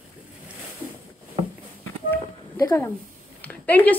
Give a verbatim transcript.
Teka lang. Thank you